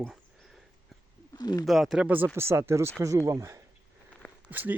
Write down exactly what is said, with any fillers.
Да, треба записати, розкажу вам.